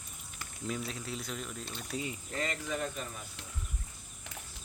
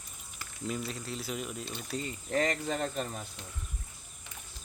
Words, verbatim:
মিম যেখান থেকে লিছে ওই ওই থেকে এক জায়গাকার মাছ।